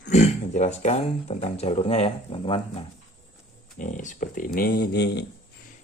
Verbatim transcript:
menjelaskan tentang jalurnya ya teman-teman. Nah, ini seperti ini, ini